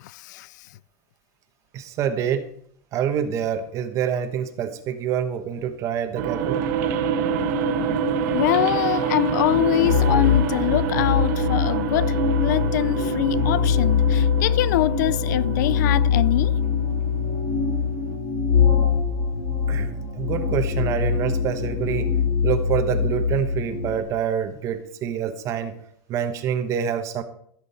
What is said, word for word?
It's a date. I'll be there. Is there anything specific you are hoping to try at the cafe? Well, I'm always on the lookout for a good gluten free option. Did you notice if they had any? Good question. I did not specifically look for the gluten free, but I did see a sign mentioning they have some.